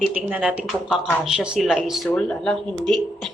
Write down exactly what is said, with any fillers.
Titingnan natin kung kakasya si Lysol. Ala, hindi.